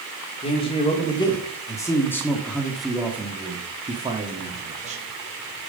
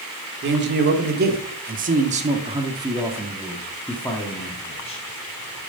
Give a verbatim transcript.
The engineer opened the gate, and seeing the smoke a hundred feet off in the wood, he fired a round.